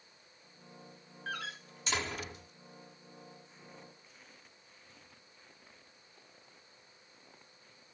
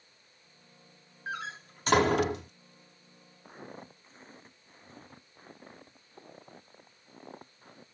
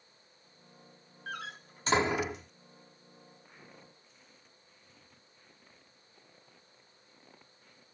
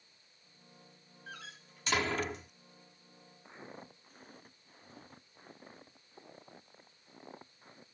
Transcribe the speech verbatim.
(no speech)